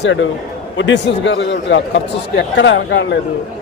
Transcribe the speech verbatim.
Producers గారు ఖర్చుకి ఎక్కడ వెనకాడలేదు.